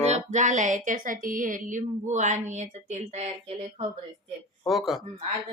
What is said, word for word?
Rough झालाय त्यासाठी हे लिंबू आणि याचं तेल तयार केलंय, खोबरेच तेल. हो का? हं, अर्धा